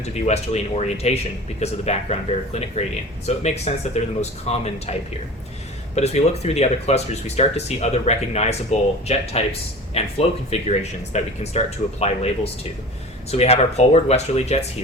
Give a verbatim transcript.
to be westerly in orientation because of the background baroclinic gradient. So it makes sense that they're the most common type here. But as we look through the other clusters, we start to see other recognizable jet types and flow configurations that we can start to apply labels to. So we have our poleward westerly jets here.